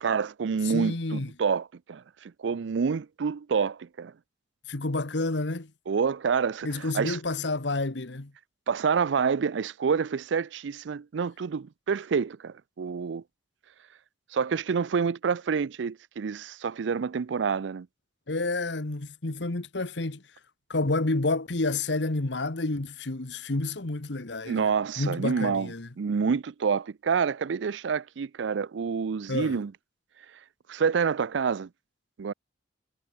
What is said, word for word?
Cara, ficou muito Sim, top, cara. Ficou muito top, cara. ficou bacana, né? Ô, cara, essa- Eles a conseguiram es- passar a vibe, né? passaram a vibe, a escolha foi certíssima. Não, tudo perfeito, cara. O... Só que acho que não foi muito pra frente aí, que eles só fizeram uma temporada, né? É, não, não foi muito pra frente. Cowboy Bebop, a série animada e o fi- os filmes são muito legais, né? Nossa, Muito bacaninha, animal. né? Muito top. Cara, acabei de achar aqui, cara, o Ah, Zillion. Você vai estar aí na tua casa?